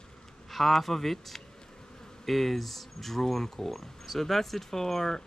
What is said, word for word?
half of it is drone comb. So that's it for